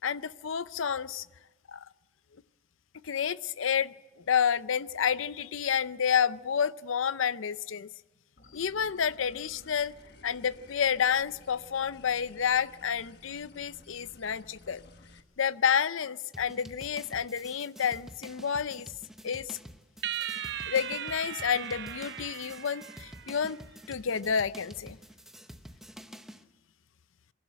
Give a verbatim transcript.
and the folk songs creates a uh, dense identity, and they are both warm and distant. Even the traditional and the peer dance performed by rag and tubes is magical. The balance and the grace and the rhythm and symbol is, is recognized, and the beauty even, even together, I can say.